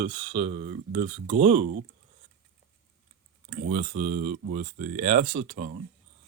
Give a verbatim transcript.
this uh, this glue with the with the acetone